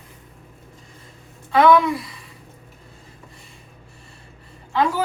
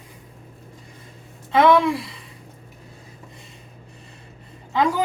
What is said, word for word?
Um, I'm going